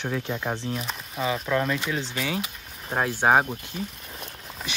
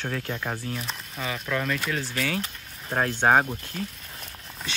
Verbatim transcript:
Deixa eu ver aqui a casinha. Ah, provavelmente eles vêm, traz água aqui.